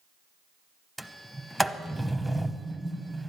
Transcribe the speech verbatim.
(no speech)